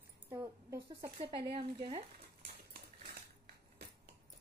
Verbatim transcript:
तो दोस्तों सबसे पहले हम जो है